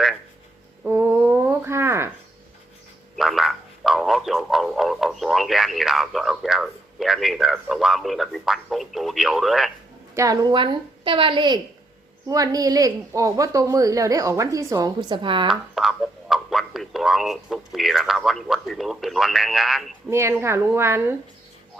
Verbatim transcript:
โอ้ค่ะนั่นแหละเอาเขาจะเอาเอาเอาสองแค่นี้นะเอาแค่แค่นี้นะแต่ว่ามือน่ะที่ฟันตรงตัวเดียวเลยจ้าลุงวันแต่ว่าเลขงวดนี้เลขออกว่าตรงมือแล้วได้ออกวันที่สองพฤษภาออกวันที่สองทุกปีนะครับวันวันที่หนึ่งเป็นวันแรงงานเนียนค่ะลุงวัน